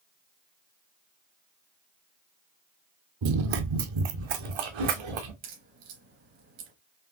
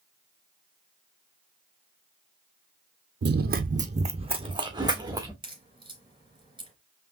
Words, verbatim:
(no speech)